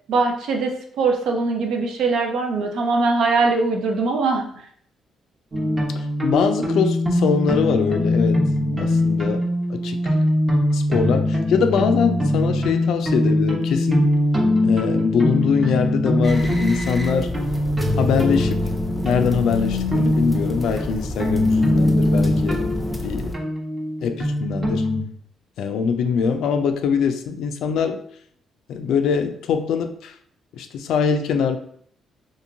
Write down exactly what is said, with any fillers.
Bahçede spor salonu gibi bir şeyler var mı? Tamamen hayali uydurdum ama. Bazı CrossFit salonları var öyle, evet. Aslında açık sporlar. Ya da bazen sana şeyi tavsiye edebilirim. Kesin e, bulunduğun yerde de vardır. İnsanlar haberleşip, nereden haberleştiklerini bilmiyorum. Belki Instagram üstündendir, belki bir app üstündendir. E, onu bilmiyorum ama bakabilirsin. İnsanlar e, böyle toplanıp işte sahil kenar